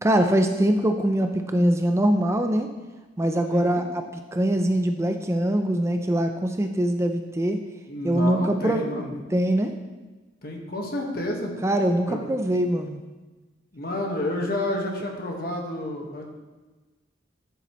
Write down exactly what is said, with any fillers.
Cara, faz tempo que eu comi uma picanhazinha normal, né? Mas agora a picanhazinha de Black Angus, né? Que lá com certeza deve ter. Eu Não, nunca não tem, provei. mano. Tem, né? Tem com certeza. Cara, eu nunca provei, mano. Mano, eu já, já tinha provado.